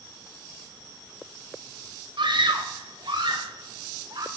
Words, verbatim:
(no speech)